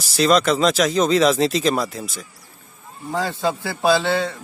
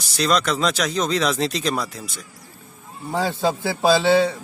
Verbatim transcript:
सेवा करना चाहिए, वो भी राजनीति के माध्यम से? मैं सबसे पहले